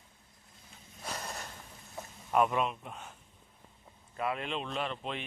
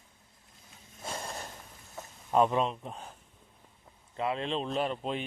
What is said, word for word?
அப்புறம் காலையில் உள்ளார போய்